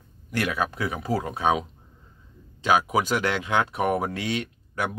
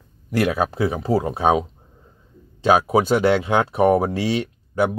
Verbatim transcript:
นี่แหละครับคือคำพูดของเขาจากคนแสดงฮาร์ดคอร์วันนี้แรมโบ้